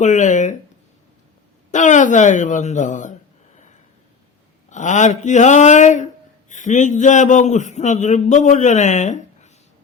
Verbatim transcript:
করলে তাড়াতাড়ি বন্ধ হয়। আর কি হয়, স্নিগ্ধ এবং উষ্ণ দ্রব্য ভোজনে